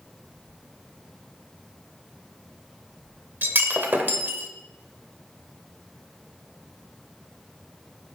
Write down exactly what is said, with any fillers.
(no speech)